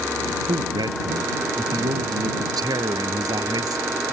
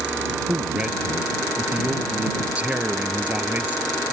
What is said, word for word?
Poor Redcoat, with the old look of terror in his eyes.